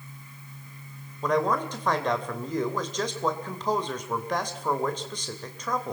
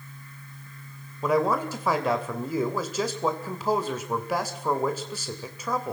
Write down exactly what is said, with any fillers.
What I wanted to find out from you was just what composers were best for which specific trouble.